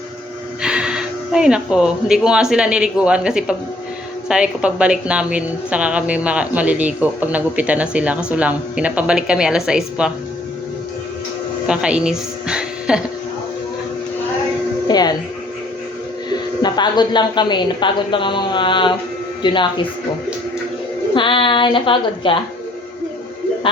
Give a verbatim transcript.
Ay nako, hindi ko nga sila niliguan kasi pag sabi ko pagbalik namin saka kami maliligo pag nagupitan na sila. Kaso lang, pinapabalik kami alas sais pa. Kakainis. Ayan. Napagod lang kami. Napagod lang ang mga junakis ko. Hi, napagod ka?